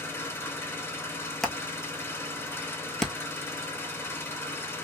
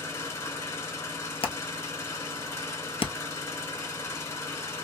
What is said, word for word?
(no speech)